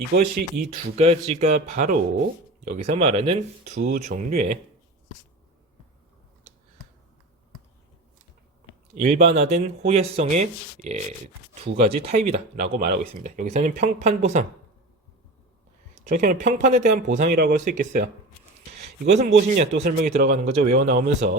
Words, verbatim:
이것이 이 두 가지가 바로 여기서 말하는 두 종류의 일반화된 호혜성의 예, 두 가지 타입이다 라고 말하고 있습니다. 여기서는 평판 보상, 정확히 말하면 평판에 대한 보상이라고 할 수 있겠어요. 이것은 무엇이냐 또 설명이 들어가는 거죠. 외워 나오면서